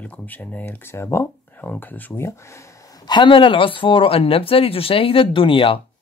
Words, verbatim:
لكمش هنايا الكتابة، نحاول نكتب شوية. حمل العصفور النبتة لتشاهد الدنيا.